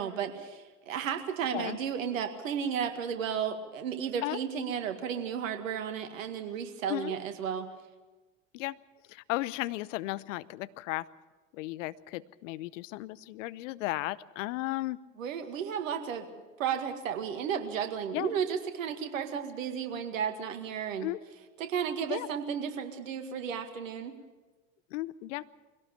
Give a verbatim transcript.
but half the time yeah. I do end up cleaning it up really well, either uh, painting it or putting new hardware on it and then reselling uh-huh. it as well. Yeah. I was just trying to think of something else, kind of like the craft, where you guys could maybe do something, but so you already do that. Um, we we have lots of projects that we end up juggling, yeah. you know, just to kind of keep ourselves busy when Dad's not here and mm-hmm. to kind of give yeah. us something different to do for the afternoon. Mm-hmm. Yeah.